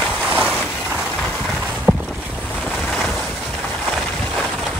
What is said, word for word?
(no speech)